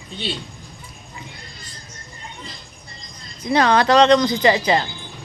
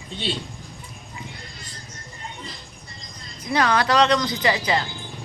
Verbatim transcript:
Sige. Sino? Tawagan mo si Chacha.